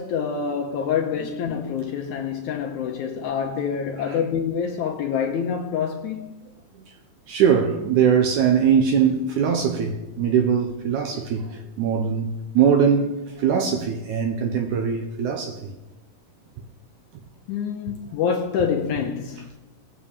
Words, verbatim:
Uh, covered Western approaches and Eastern approaches. Are there other big ways of dividing up philosophy? Sure, there's an ancient philosophy, medieval philosophy, modern modern philosophy, and contemporary philosophy. Hmm, what's the difference?